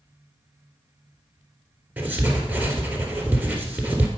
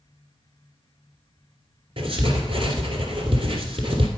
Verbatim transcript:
(no speech)